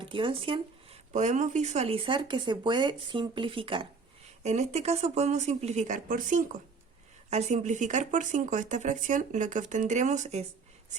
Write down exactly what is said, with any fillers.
partido en cien, podemos visualizar que se puede simplificar. En este caso podemos simplificar por cinco. Al simplificar por cinco esta fracción, lo que obtendremos es